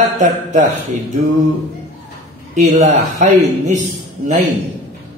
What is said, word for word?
tattahidu ilahainis nain